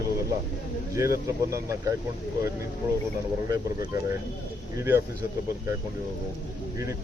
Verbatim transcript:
ಇರೋದಲ್ಲ, ಜೈಲ್ ಹತ್ರ ಬಂದು ನನ್ನ ಕಾಯ್ಕೊಂಡು ನಿಂತ್ಕೊಳ್ಳೋರು, ನಾನು ಹೊರಗಡೆ ಬರಬೇಕಾದ್ರೆ ಇ ಡಿ ಆಫೀಸ್ ಹತ್ರ ಬಂದು ಕಾಯ್ಕೊಂಡಿರೋರು, ಇ ಡಿ